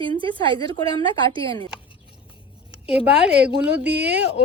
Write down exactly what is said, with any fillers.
ইঞ্চি সাইজের করে আমরা কাটিয়ে নিই। এবার এগুলো দিয়ে